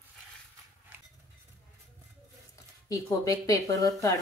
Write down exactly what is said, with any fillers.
eco bag paper वर काढून